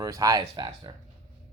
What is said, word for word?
First high is faster.